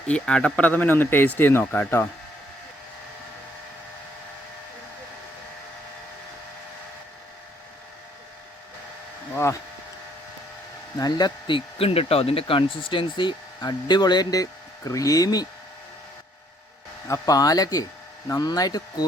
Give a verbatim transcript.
ഈ അടപ്രഥമനൊന്ന് ടേസ്റ്റ് ചെയ്ത് നോക്കാം കേട്ടോ. വാ, നല്ല തിക്കുണ്ട് കേട്ടോ. അതിൻ്റെ കൺസിസ്റ്റൻസി അടിപൊളിയുണ്ട്, ക്രീമി. ആ പാലൊക്കെ നന്നായിട്ട്